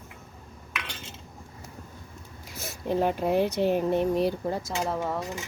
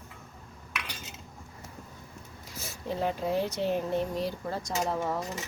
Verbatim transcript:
ఇలా ట్రై చేయండి, మీరు కూడా చాలా బాగుంటుంది.